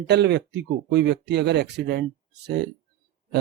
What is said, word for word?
accidental व्यक्ति को, कोई व्यक्ति अगर एक्सीडेंट से